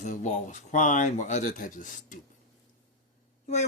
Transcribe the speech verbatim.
involves crime or other types of stupid. You ain't